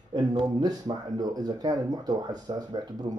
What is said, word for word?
انه بنسمح انه اذا كان المحتوى حساس بيعتبروه